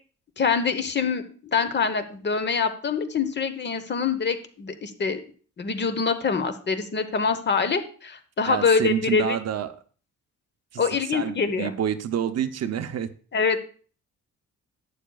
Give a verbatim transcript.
Kendi işimden kaynaklı dövme yaptığım için sürekli insanın direkt d işte, vücuduna temas, derisine temas hâli daha, Ya, senin böyle, için bire daha bir da O ilginç fiziksel, geliyor. eee, boyutu da olduğu için evet. Evet.